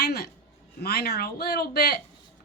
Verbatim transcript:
that mine are a little bit